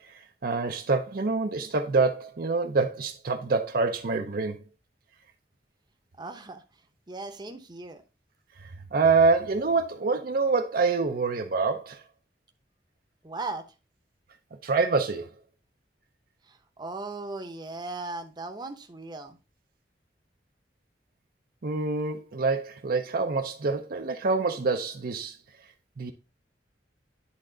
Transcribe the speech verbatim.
Uh, stuff, you know, the stuff that you know that stuff that hurts my brain. Ah, yeah, same here. Uh, you know what? What you know what I worry about? What? Privacy. Oh, yeah, that one's real. Mm, like like how much the like how much does this the